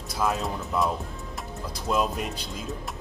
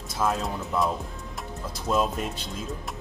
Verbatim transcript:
tie on about a twelve inch leader.